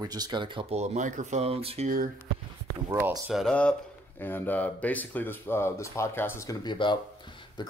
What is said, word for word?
We just got a couple of microphones here and we're all set up. And uh, basically this, uh, this podcast is going to be about the